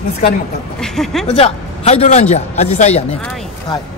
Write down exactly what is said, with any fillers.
見つかりもかったじゃあハイドランジアアジサイやね。はい、はい